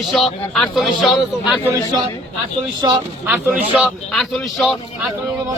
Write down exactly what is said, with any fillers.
আটচল্লিশশো আটচল্লিশশো আটচল্লিশশো আটচল্লিশশো আটচল্লিশশো আটচল্লিশশো আটচল্লিশ